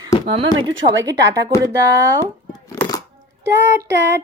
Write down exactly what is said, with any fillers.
মাম্মাম একটু সবাইকে টাটা করে দাও, টাটা